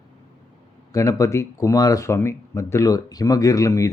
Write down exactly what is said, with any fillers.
గణపతి కుమారస్వామి మధ్యలో హిమగిరుల మీద